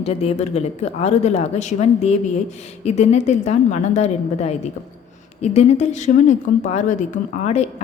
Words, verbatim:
என்ற தேவர்களுக்கு ஆறுதலாக சிவன் தேவியை இத்தினத்தில் தான் மணந்தார் என்பது ஐதீகம். இத்தினத்தில் சிவனுக்கும் பார்வதிக்கும் ஆடை